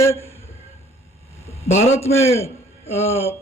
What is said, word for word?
भारत में आ,